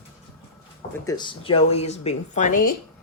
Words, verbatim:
But this Joey is being funny.